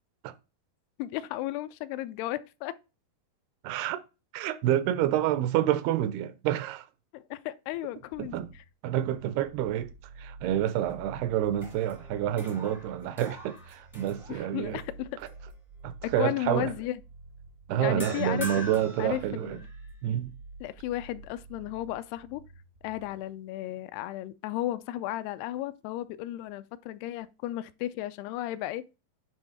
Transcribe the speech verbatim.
بيحولوهم شجرة جوافة. ده فيلم طبعا مصنف كوميدي يعني. ايوه كوميدي. انا كنت فاكره ايه، يعني مثلا حاجه رومانسيه ولا حاجه واحد ومراته ولا حاجه. بس لا يعني لا، تخيلت اكوان حاول. موازية. اه يعني لا، في، ده عارف الموضوع طلع عارف حلو يعني. مم. لا، في واحد اصلا هو بقى صاحبه قاعد على ال على ال هو وصاحبه قاعد على القهوة، فهو بيقول له انا الفترة الجاية هكون مختفي عشان هو هيبقى ايه،